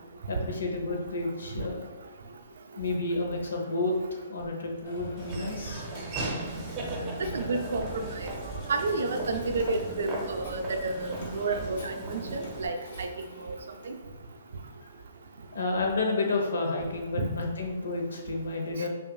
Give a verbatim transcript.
appreciate a good page. Uh, maybe a mix of both on a trip would be nice. That's a good compromise. Have you ever considered it the, uh, that a more about adventure, like hiking or something? Uh, I've done a bit of uh, hiking, but nothing too extreme. I did a